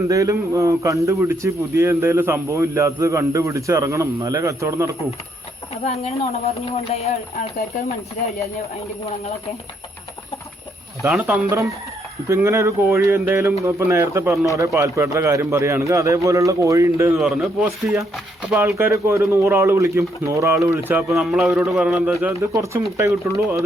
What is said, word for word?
എന്തെങ്കിലും കണ്ടുപിടിച്ച് പുതിയ എന്തെങ്കിലും സംഭവം ഇല്ലാത്തത് കണ്ടുപിടിച്ച് ഇറങ്ങണം, എന്നാലേ കച്ചവടം നടക്കൂ. അപ്പൊ അങ്ങനെ നുണ പറഞ്ഞുകൊണ്ടായ ആൾക്കാർക്ക് അത് മനസ്സിലാവില്ല അതിന്റെ ഗുണങ്ങളൊക്കെ. അതാണ് തന്ത്രം. ഇപ്പൊ ഇങ്ങനെ ഒരു കോഴി എന്തെങ്കിലും ഇപ്പൊ നേരത്തെ പറഞ്ഞ പോലെ പാൽപ്പേട്ടയുടെ കാര്യം പറയുകയാണെങ്കിൽ അതേപോലെയുള്ള കോഴി ഉണ്ട് എന്ന് പറഞ്ഞ് പോസ്റ്റ് ചെയ്യാം. അപ്പൊ ആൾക്കാരൊക്കെ ഒരു നൂറാള് വിളിക്കും. നൂറാള് വിളിച്ചാൽ അപ്പൊ നമ്മൾ അവരോട് പറയണത് എന്താ വെച്ചാൽ ഇത് കുറച്ച് മുട്ട കിട്ടുള്ളൂ, അത്